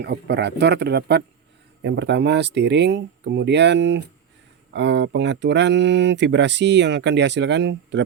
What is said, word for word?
Operator terdapat yang pertama steering, kemudian uh, pengaturan vibrasi yang akan dihasilkan terdapat